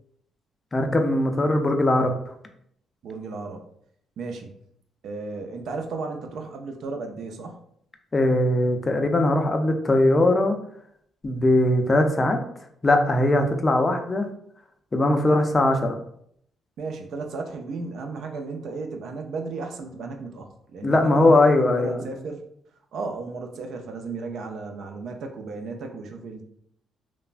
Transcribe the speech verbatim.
هركب من مطار برج العرب. برج العرب. ماشي. آه، انت عارف طبعا انت تروح قبل الطياره بقد ايه، صح؟ إيه تقريبا هروح قبل الطيارة بثلاث ساعات. لا هي هتطلع واحدة، يبقى المفروض اروح الساعة عشرة. ماشي، ثلاث ساعات حلوين. اهم حاجه ان انت ايه تبقى هناك بدري، احسن ما تبقى هناك متاخر، لان لا انت ما برضو هو اول ايوه مره ايوه. تسافر. اه، اول مره تسافر فلازم يراجع على معلوماتك وبياناتك ويشوف